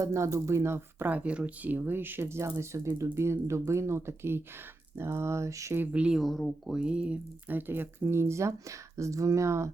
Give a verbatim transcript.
Одна дубина в правій руці. Ви ще взяли собі дубину такий ще й в ліву руку. І, знаєте, як ніндзя з двома